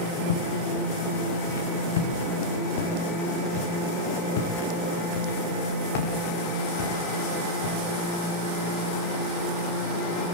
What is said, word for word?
(no speech)